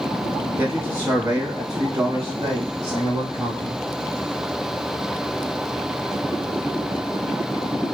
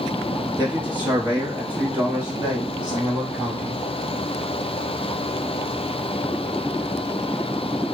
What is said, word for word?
Deputy Surveyor at three dollars a day, Sangamon County.